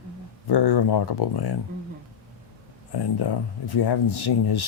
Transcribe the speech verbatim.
Mm-hmm. Very remarkable man. Mm-hmm. And uh, if you haven't seen his